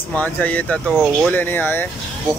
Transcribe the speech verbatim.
सामान चाहिए था तो वो लेने आए।